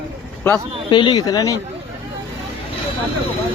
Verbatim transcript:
Class fail হয়ে গেছে না নি?